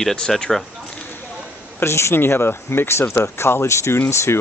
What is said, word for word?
et cetera. But it's interesting you have a mix of the college students who